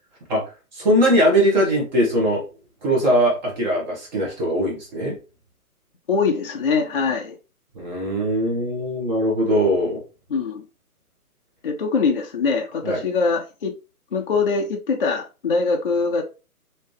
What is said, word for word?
あ、そんなにアメリカ人ってその黒澤明が好きな人が多いんですね。多いですね。はい。うーん、なるほど。うん。で、特にですね、はい。私がい向こうで行ってた大学が